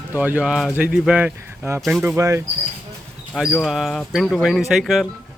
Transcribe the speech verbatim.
તો જો આ જયદીપભાઈ, આ પિન્ટુભાઈ, આ જો આ પિન્ટુભાઈની સાયકલ,